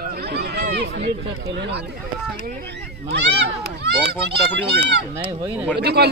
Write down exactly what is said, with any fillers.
बीस मिनट तक खेलो ना बम बम फटाफटी हो गई नहीं होई ना